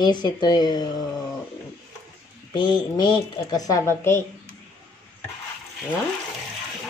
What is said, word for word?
Easy to make a cassava cake. You know?